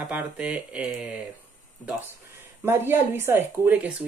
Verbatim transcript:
Parte eh, dos. María Luisa descubre que su